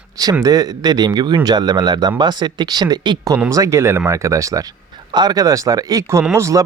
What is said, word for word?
Şimdi dediğim gibi güncellemelerden bahsettik. Şimdi ilk konumuza gelelim arkadaşlar. Arkadaşlar ilk konumuz